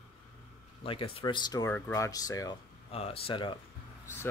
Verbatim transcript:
like a thrift store or garage sale uh, setup. So